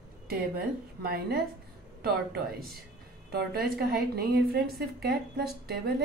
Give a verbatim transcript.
Table minus tortoise. Tortoise का height नहीं है फ्रेंड्स, सिर्फ कैट प्लस टेबल है